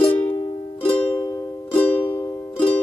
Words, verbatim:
(no speech)